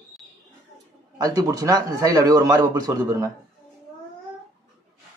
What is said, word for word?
அழுத்தி பிடிச்சின்னா இந்த சைடில் அப்படியே ஒரு மாதிரி பபிள்ஸ் வருது பாருங்க.